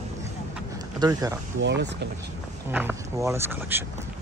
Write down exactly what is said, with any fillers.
അതുവഴി കയറാം. Wallace collection Wallace collection